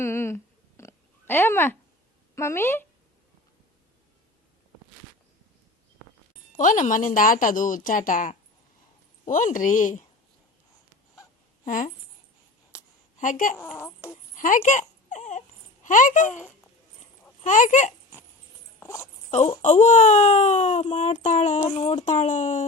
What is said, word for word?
ఏమ్మా మమ్మీ ಓನಮ್ಮ ನಿಂದ ಆಟ ಅದು ಚಾಟ ಓನ್ರಿ ಹಾಂ ಹಾಗೆ ಹಾಗೆ ಹಾಗೆ ಹಾಗೆ ಅವ್ ಅವ್ವ ಮಾಡ್ತಾಳ ನೋಡ್ತಾಳ